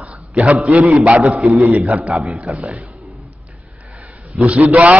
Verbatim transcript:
कि हम तेरी इबादत के लिए ये घर तामीर कर रहे हैं। दूसरी दुआ